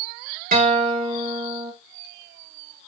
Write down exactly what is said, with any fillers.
(no speech)